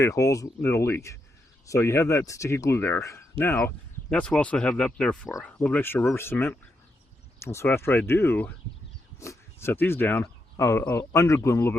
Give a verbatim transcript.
holes that'll leak. So you have that sticky glue there. Now, that's what we also have that there for. A little bit extra rubber cement. And so after I do set these down, I'll, I'll underglue them a little bit